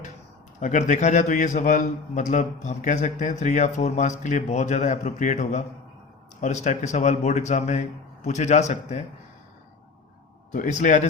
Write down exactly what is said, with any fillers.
अगर देखा जाए तो ये सवाल मतलब हम कह सकते हैं थ्री या फोर मार्क्स के लिए बहुत ज़्यादा अप्रोप्रिएट होगा और इस टाइप के सवाल बोर्ड एग्ज़ाम में पूछे जा सकते हैं। तो इसलिए आज